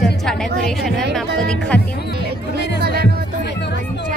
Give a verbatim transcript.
Church decoration है, मैं आपको दिखाती हूँ।